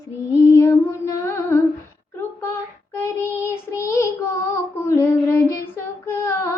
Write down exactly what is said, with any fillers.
श्री यमुना कृपा करी श्री गोकुल व्रज सुख